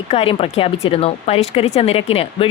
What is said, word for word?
ഇക്കാര്യം പ്രഖ്യാപിച്ചിരുന്നു. പരിഷ്കരിച്ച നിരക്കിന്